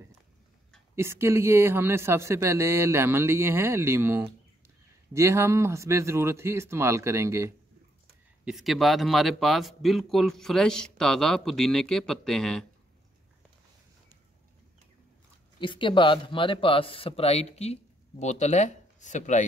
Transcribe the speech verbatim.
इसके लिए हमने सबसे पहले लेमन लिए हैं, लीमू, ये हम हस्बे ज़रूरत ही इस्तेमाल करेंगे। इसके बाद हमारे पास बिल्कुल फ्रेश ताज़ा पुदीने के पत्ते हैं। इसके बाद हमारे पास स्प्राइट की बोतल है, स्प्राइट